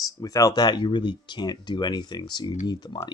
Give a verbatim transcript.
Without that, you really can't do anything, so you need the money.